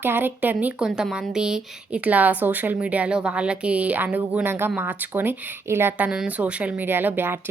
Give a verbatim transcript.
క్యారెక్టర్‌ని కొంతమంది ఇట్లా సోషల్ మీడియాలో వాళ్ళకి అనుగుణంగా మార్చుకొని ఇలా తనను సోషల్ మీడియాలో బ్యాడ్